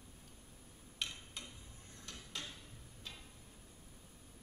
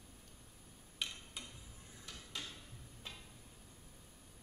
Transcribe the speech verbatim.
(no speech)